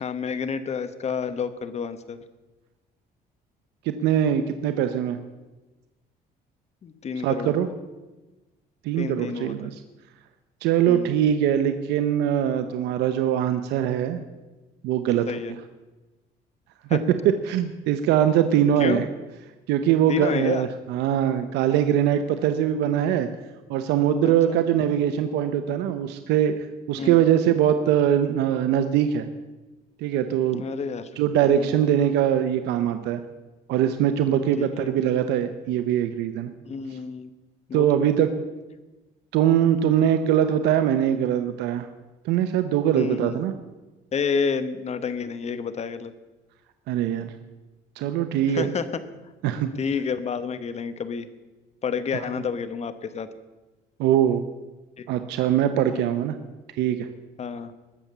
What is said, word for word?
हाँ, मैग्नेट इसका लॉक कर दो आंसर। कितने कितने पैसे में? तीन सात करोड़ करोड़ तीन तीन करोड़ तीन चाहिए होगा। बस। चलो हम्म ठीक है, लेकिन अ, तुम्हारा जो आंसर है वो गलत सही है। है। इसका आंसर तीनों है। क्यों? क्योंकि वो ग, तीनों है क्या? अ, हाँ, काले ग्रेनाइट पत्थर से भी बना है, और समुद्र अच्छा। का जो नेविगेशन पॉइंट होता है ना, उसके उसके हम्म वजह से बहुत अ, न- नजदीक है। ठीक है, तो अरे यार। जो डायरेक्शन देने का ये काम आता है, और इसमें चुंबकीय ठीक है। पत्थर भी लगा था, ये भी एक रीजन है। हम्म वो तो तो अभी बात है। तक तुम तुमने एक गलत बताया, मैंने एक गलत बताया। तुमने शायद दो गलत बताया था हम्म ना? ए, ए नौटंकी नहीं, एक बताया गलत। अरे यार, चलो ठीक है। ठीक है, बाद में खेलेंगे कभी। पढ़ के आना हाँ। तब खेलूंगा आपके साथ। ओ, ठीक। अच्छा, मैं पढ़ के आऊंगा ना। ठीक है। हाँ।